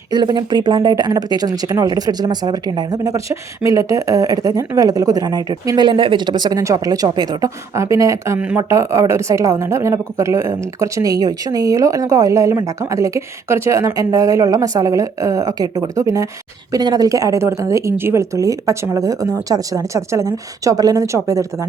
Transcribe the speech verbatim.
ഇതിലിപ്പോൾ ഞാൻ pre planned ആയിട്ട് അങ്ങനെ പ്രത്യേകിച്ച് ചിക്കൻ ഓൾറെഡി ഫ്രിഡ്ജിൽ മസാല വരട്ടി ഉണ്ടായിരുന്നു. പിന്നെ കുറച്ച് മില്ലറ്റ് എടുത്ത് ഞാൻ വെള്ളത്തിൽ കുതിരാനായിട്ട് ഇട്ടു. മീൻവെയിൽ എൻ്റെ വെജിറ്റബിൾസ് ഒക്കെ ഞാൻ ചോപ്പറിൽ ചോപ്പ് ചെയ്തു കേട്ടോ. പിന്നെ മുട്ട അവിടെ ഒരു സൈഡിലാവുന്നുണ്ട്. ഞാനപ്പോൾ കുക്കറിൽ കുറച്ച് നെയ്യ് ഒഴിച്ചു. നെയ്യിലോ അല്ലെങ്കിൽ നമുക്ക് ഓയിലായാലും ഉണ്ടാക്കാം. അതിലേക്ക് കുറച്ച് എൻ്റെ കയ്യിലുള്ള മസാലകൾ ഒക്കെ ഇട്ട് കൊടുത്തു. പിന്നെ പിന്നെ ഞാൻ അതിലേക്ക് ആഡ് ചെയ്ത് കൊടുക്കുന്നത് ഇഞ്ചി, വെളുത്തുള്ളി, പച്ചമുളക് ഒന്ന് ചതച്ചതാണ്. ചതച്ചല്ല, ഞാൻ ചോപ്പറിൽ നിന്ന് ചോപ്പ് ചെയ്തെടുത്തതാണ്.